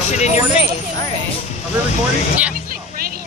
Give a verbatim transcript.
Shit in your face. All right. Are we recording? Yeah.